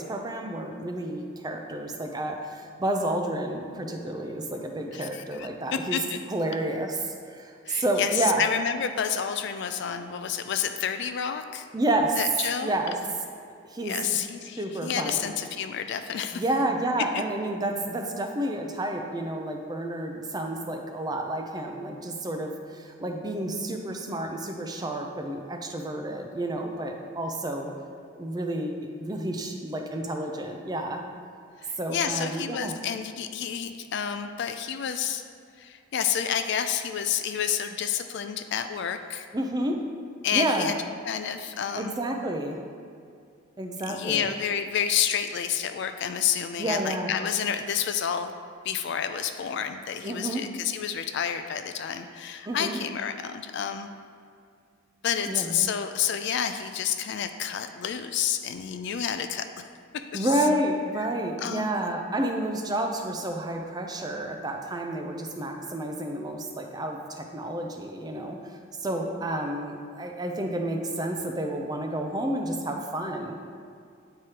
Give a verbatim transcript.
program were really characters. Like uh, Buzz Aldrin, particularly, is like a big character like that. He's hilarious. So yes, yeah, I remember Buzz Aldrin was on, what was it? Was it thirty Rock? Yes. That show? Yes. He's yes, he, super he had funny. A sense of humor, definitely. Yeah, yeah, and I mean that's that's definitely a type, you know, like Bernard sounds like a lot like him, like just sort of like being super smart and super sharp and extroverted, you know, but also really, really like intelligent, yeah. So yeah, so um, he yeah. was, and he he um, but he was, yeah. So I guess he was he was so disciplined at work, mm-hmm. and yeah. he had to kind of um, exactly. Exactly. You know, very, very straight-laced at work, I'm assuming. Yeah, and like yeah. I was in a, this was all before I was born that he mm-hmm. was doing, because he was retired by the time mm-hmm. I came around. Um, but it's yeah. so, so yeah, he just kind of cut loose, and he knew how to cut loose. Right, right, um, yeah. I mean, those jobs were so high pressure at that time. They were just maximizing the most, like, out of technology, you know. So um, I, I think it makes sense that they would want to go home and just have fun.